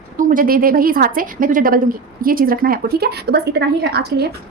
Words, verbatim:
तू मुझे दे दे भाई इस हाथ से, मैं तुझे डबल दूंगी, ये चीज़ रखना है आपको, ठीक है। तो बस इतना ही है आज के लिए।